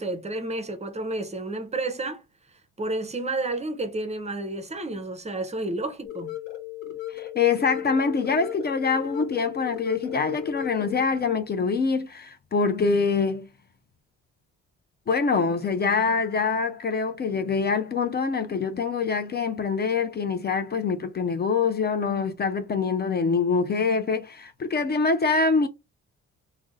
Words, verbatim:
sé, tres meses, cuatro meses en una empresa por encima de alguien que tiene más de diez años. O sea, eso es ilógico. Exactamente, y ya ves que yo ya hubo un tiempo en el que yo dije, ya, ya quiero renunciar, ya me quiero ir, porque, bueno, o sea, ya, ya creo que llegué al punto en el que yo tengo ya que emprender, que iniciar pues mi propio negocio, no estar dependiendo de ningún jefe, porque además ya mi